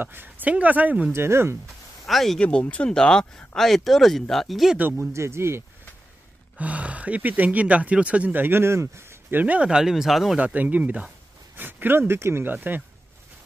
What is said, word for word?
생과 사의 문제는 아예 이게 멈춘다, 아예 떨어진다, 이게 더 문제지. 하, 잎이 땡긴다, 뒤로 처진다, 이거는 열매가 달리면 자동으로 다 땡깁니다. 그런 느낌인 것 같아요.